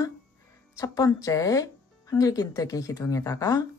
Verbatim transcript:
첫 번째 한길긴뜨기 기둥에다가